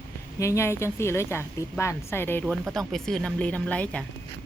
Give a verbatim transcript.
ใหญ่ๆจังซี่เลยจ้ะติดบ้านใส่ได้ล้วนบ่ต้องไปซื้อน้ำลีน้ำไหลจ้ะ